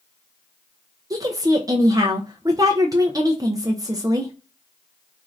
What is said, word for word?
"He can see it anyhow, without your doing anything," said Cicely.